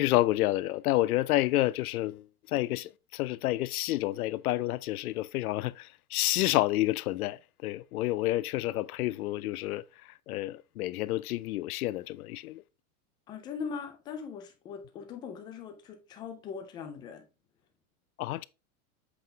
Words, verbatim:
遇到过这样的人，但我觉得在一个就是在一个就是在一个系中，在一个班中，他其实是一个非常稀少的一个存在。对，我也我也确实很佩服，就是呃每天都精力有限的这么一些人。啊，真的吗？但是我是我我读本科的时候就超多这样的人。啊，